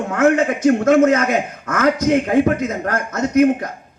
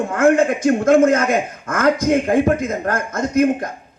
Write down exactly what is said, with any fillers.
மாநில கட்சி முதல் முறையாக ஆட்சியை கைப்பற்றியதென்றால் அது திமுக.